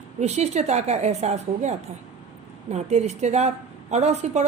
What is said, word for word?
विशिष्टता का एहसास हो गया था। नाते रिश्तेदार, अड़ोसी पड़ोसी